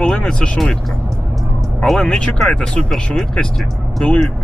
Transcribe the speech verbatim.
Хвилини це швидко. Але не чекайте супершвидкості, коли